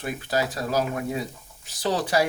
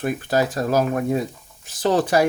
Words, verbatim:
sweet potato along when you saute